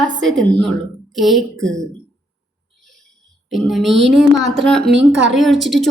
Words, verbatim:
Glass തിന്നുള്ളൂ. Cake പിന്നെ മീൻ മാത്രം മീൻ കറി ഒഴിച്ചിട്ട്